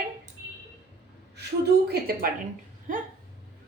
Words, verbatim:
শুধু খেতে পারেন। হ্যাঁ,